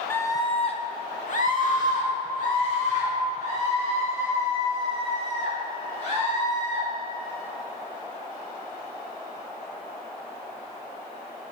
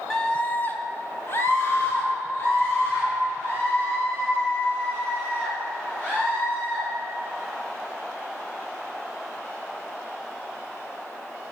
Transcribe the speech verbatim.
(no speech)